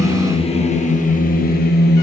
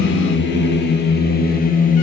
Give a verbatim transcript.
(no speech)